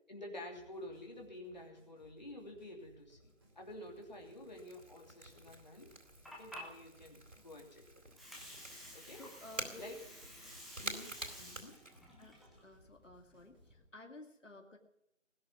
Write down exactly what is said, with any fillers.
in the dashboard only, the Beam dashboard only, you will be able to see. I will notify you when your all sessions are done. Okay, now you can go and check it. Okay, so, uh, like. Uh, uh, so uh, sorry, I was uh,